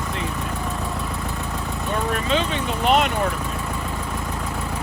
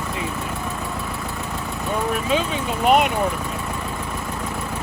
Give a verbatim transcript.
We're removing the lawn ornament.